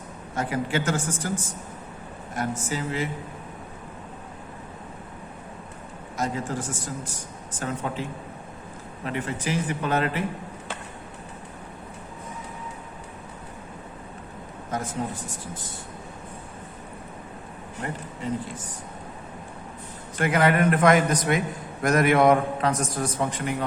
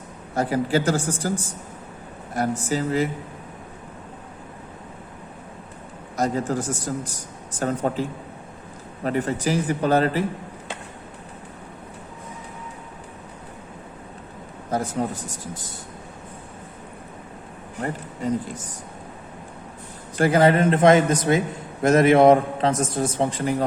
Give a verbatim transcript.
I can get the resistance, and same way I get the resistance seven forty. But if I change the polarity, there is no resistance, right? In any case. So you can identify it this way, whether your transistor is functioning or